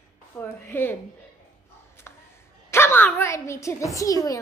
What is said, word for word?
for him. Come on, ride me to the sea.